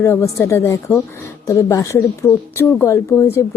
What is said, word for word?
অবস্থাটা দেখো। তবে বাসরে প্রচুর গল্প হয়েছে।